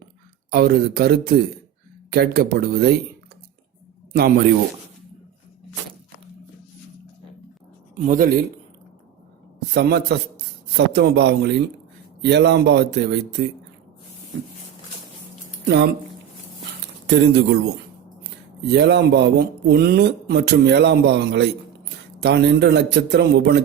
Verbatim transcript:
அவரது கருத்து கேட்கப்படுவதை நாம் அறிவோம். முதலில் சம சப்தம பாவங்களின் ஏழாம் பாவத்தை வைத்து நாம் தெரிந்து கொள்வோம். ஏழாம் பாவம் ஒன்று மற்றும் ஏழாம் பாவங்களை தான் என்ற நட்சத்திரம் உப